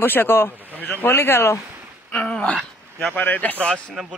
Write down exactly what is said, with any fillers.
Πολύ καλό. Για απαραίτητη πράσινη.